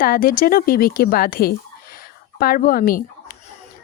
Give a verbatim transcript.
তাদের যেন বিবেকে বাঁধে। পারবো আমি।